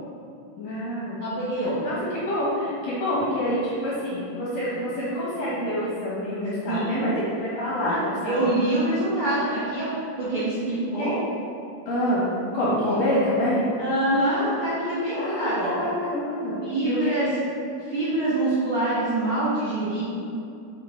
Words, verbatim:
Não é peguei. Nossa, que bom, que bom, porque aí, tipo assim, você você consegue ler o exame universitário, né, Sim. vai ter que ler palavras, Eu tal. li o resultado tá aqui, ó, porque ele Que explicou. hã, como que Ó. lê também? Aham, tá aqui, é bem Ah, claro, que ó. bacana. E o que que Fibras fibras musculares mal digeridas